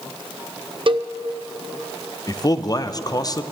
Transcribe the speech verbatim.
Before glass costs a